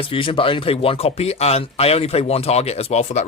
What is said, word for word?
Fusion, but I only play one copy, and I only play one target as well for that